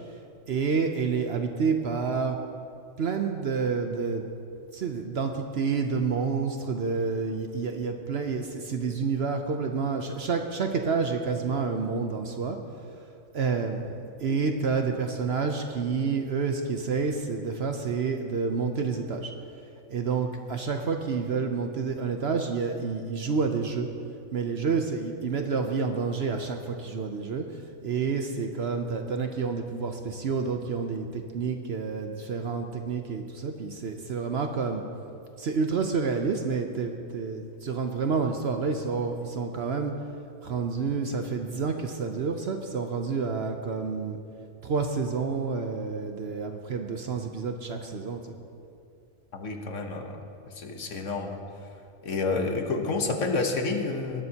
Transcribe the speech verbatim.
et elle est habitée par plein de, de, tu sais, d'entités, de monstres, de, il y a, il y a plein, c'est des univers complètement, chaque, chaque étage est quasiment un monde en soi. Euh, et tu as des personnages qui, eux, ce qu'ils essayent de faire, c'est de monter les étages. Et donc, à chaque fois qu'ils veulent monter un étage, ils, ils jouent à des jeux. Mais les jeux, ils mettent leur vie en danger à chaque fois qu'ils jouent à des jeux. Et c'est comme, t'en as qui ont des pouvoirs spéciaux, d'autres qui ont des techniques, euh, différentes techniques et tout ça. Puis c'est vraiment comme, c'est ultra surréaliste, mais t'es, t'es, tu rentres vraiment dans l'histoire. Là, ils sont, ils sont quand même rendus, ça fait dix ans que ça dure, ça, puis ils sont rendus à comme trois saisons, euh, de, à peu près deux cents épisodes chaque saison, tu sais. Ah oui, quand même, c'est énorme. Et euh, comment s'appelle la série euh